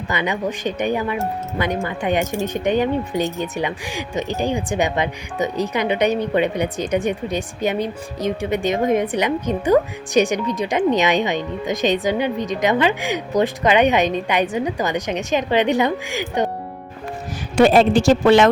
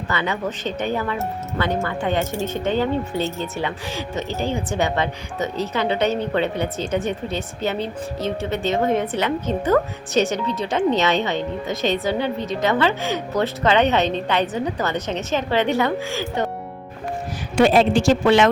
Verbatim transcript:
বানাবো সেটাই আমার মানে মাথায় আসেনি, সেটাই আমি ভুলে গিয়েছিলাম। তো এটাই হচ্ছে ব্যাপার। তো এই কাণ্ডটাই আমি করে ফেলেছি। এটা যেহেতু রেসিপি আমি ইউটিউবে দেবো ভেবেছিলাম, কিন্তু শেষের ভিডিওটা নেওয়াই হয়নি, তো সেই জন্য আর ভিডিওটা আমার পোস্ট করাই হয়নি, তাই জন্য তোমাদের সঙ্গে শেয়ার করে দিলাম। তো তো একদিকে পোলাও